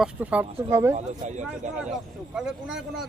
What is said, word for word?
কষ্ট সার্থক হবে।